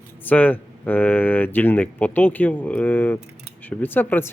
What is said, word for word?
Це е, дільник потоків, е, щоб і це працювало.